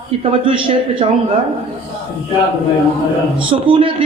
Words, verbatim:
की तवज्जो इस शेर पे चाहूँगा। सुकून